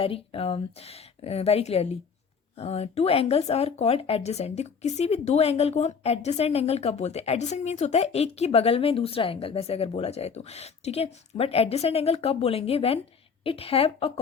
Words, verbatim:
very um, uh, very clearly. Two angles are called adjacent. देखो किसी भी दो एंगल को हम एडजेसेंट एंगल कब बोलते हैं? एडजेसेंट मीन्स होता है एक की बगल में दूसरा एंगल, वैसे अगर बोला जाए तो, ठीक है. बट एडजेसेंट एंगल कब बोलेंगे? When it have a